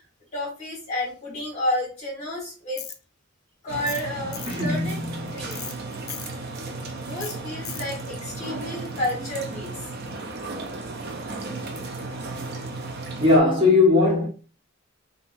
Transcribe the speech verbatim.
toffees and pudding or chenos with cur- uh, curded milk. Those feels like extremely culture meals. Yeah, so you want